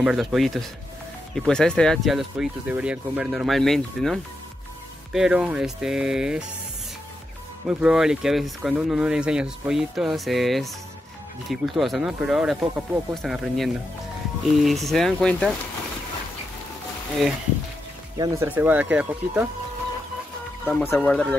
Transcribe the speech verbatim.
comer los pollitos. Y pues a esta edad ya los pollitos deberían comer normalmente, ¿no? Pero este es muy probable que a veces cuando uno no le enseña a sus pollitos es dificultoso, ¿no? Pero ahora poco a poco están aprendiendo. Y si se dan cuenta, eh, ya nuestra cebada queda poquito. Vamos a guardarla